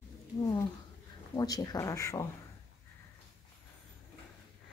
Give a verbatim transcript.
О, очень хорошо.